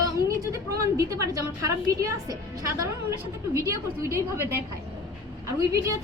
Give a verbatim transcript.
উনি যদি প্রমাণ দিতে পারে যে আমার খারাপ ভিডিও আছে, সাধারণ মনের সাথে একটা ভিডিও করছে ওইটাই ভাবে দেখায়, আর ওই ভিডিও